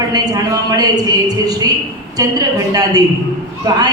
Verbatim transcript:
આપણને જાણવા મળે છે છે શ્રી ચંદ્રઘંટા દેવી। તો આ